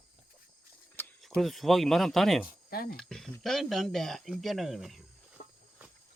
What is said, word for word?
그래도 수박 이만하면 따네요. 따네. 따긴 따는데 이제는 그래.